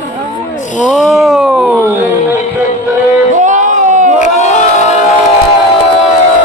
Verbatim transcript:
Oh!